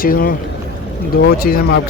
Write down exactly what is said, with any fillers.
चीज़ों दो चीज़ें मैं आपको